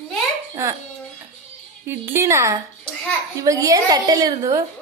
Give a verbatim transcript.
ಇಡ್ಲಿನಾ ಇವಾಗ ಏನ್ ತಟ್ಟೆಲಿರೋದು?